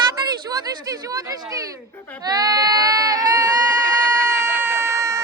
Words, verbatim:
তাড়াতাড়ি শুভ দৃষ্টি শুভ দৃষ্টি